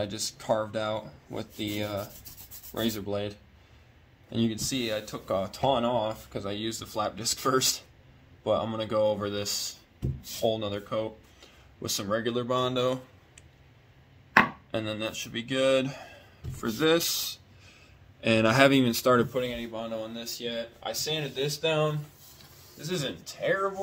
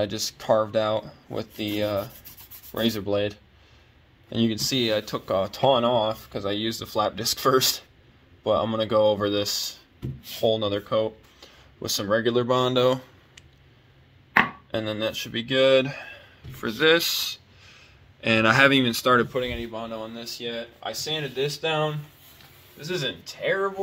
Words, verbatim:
I just carved out with the uh, razor blade. And you can see I took a ton off because I used the flap disc first. But I'm going to go over this whole nother coat with some regular Bondo. And then that should be good for this. And I haven't even started putting any Bondo on this yet. I sanded this down. This isn't terrible.